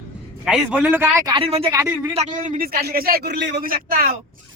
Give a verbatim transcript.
काहीच बोललेलो काय काढीन म्हणजे काढीन मिनी टाकलेली मिनीच काढली कशी आहे कुर्ली बघू शकता.